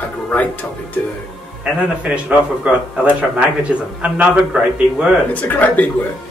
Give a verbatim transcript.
a great topic to do. And then to finish it off, we've got electromagnetism, another great big word. It's a great big word.